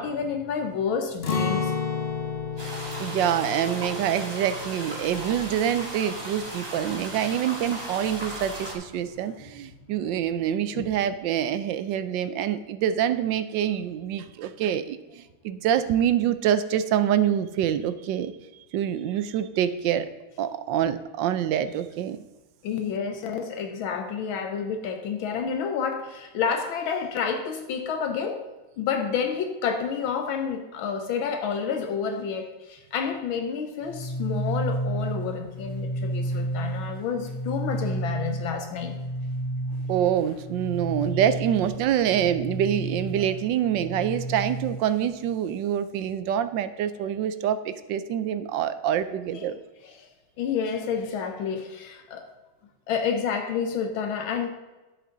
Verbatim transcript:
Even in my worst dreams. Yeah, and Megha, exactly. Abuse doesn't uh, choose people. Megha, anyone can fall into such a situation. You, um, we should have uh, he- help them, and it doesn't make a you weak. Okay, it just means you trusted someone you failed. Okay, so you, you should take care o- on on that. Okay. Yes, yes, exactly. I will be taking care. And you know what? Last night I tried to speak up again, but then he cut me off and uh, said I always overreact. And it made me feel small all over again, literally, Sultana. I was too much embarrassed last night. Oh no, that's emotional uh, bel- belittling. Megha, he is trying to convince you your feelings don't matter, so you stop expressing them all, altogether. Yes, exactly. Uh, uh, exactly, Sultana. And